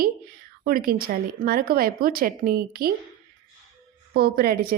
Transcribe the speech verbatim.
ఉడికించాలి. మరొక వైపు చట్నీకి పోపు రెడీ